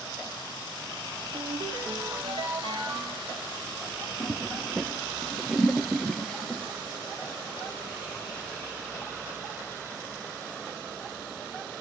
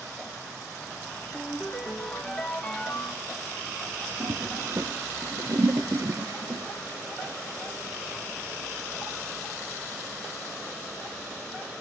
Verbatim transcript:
(no speech)